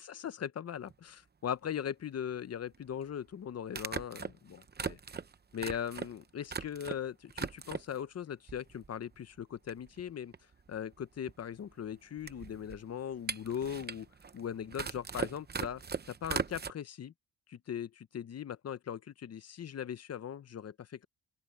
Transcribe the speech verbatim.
Ça, ça serait pas mal, hein. Bon après il y aurait plus de, il y aurait plus d'enjeux, tout le monde aurait vingt. Euh, bon, okay. Mais euh, est-ce que euh, tu, tu, tu penses à autre chose? Là, tu dirais que tu me parlais plus le côté amitié, mais euh, côté par exemple études ou déménagement ou boulot ou, ou anecdote, genre par exemple, t'as t'as pas un cas précis, tu t'es tu t'es dit maintenant avec le recul, tu te dis si je l'avais su avant, j'aurais pas fait.